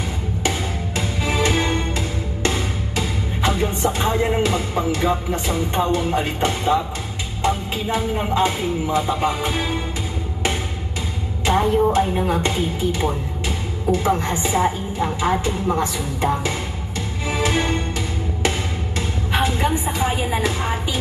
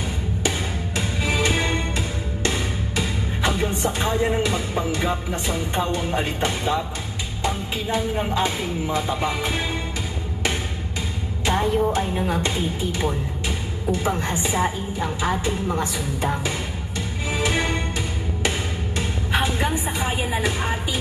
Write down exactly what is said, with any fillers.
Hanggang sa kaya ng magpanggap na sangkawang alitaktak ang kinang ng ating mga tabak. Tayo ay nangagtitipon upang hasain ang ating mga sundang. Hanggang sa kaya na ng ating